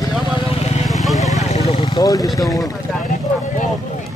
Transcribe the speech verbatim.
El locutor, yo tengo